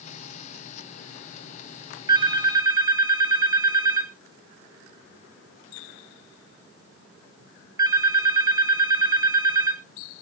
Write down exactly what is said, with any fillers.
(no speech)